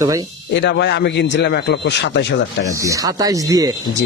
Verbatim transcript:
তো ভাই এটা ভাই আমি কিনছিলাম এক লক্ষ সাতাইশ হাজার টাকা দিয়ে। সাতাইশ দিয়ে? জি।